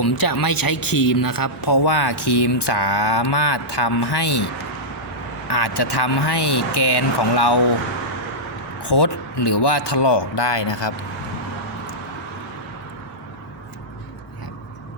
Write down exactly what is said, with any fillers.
ผมจะไม่ใช้ครีมนะครับเพราะว่าครีมสามารถทำให้อาจจะทำให้แกนของเราคดหรือว่าถลอกได้นะครับ